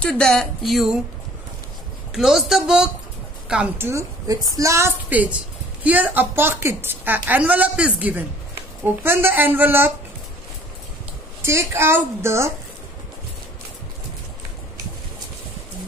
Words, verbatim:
to the you close the book, come to its last page. Here a pocket, an envelope is given. Open the envelope, take out the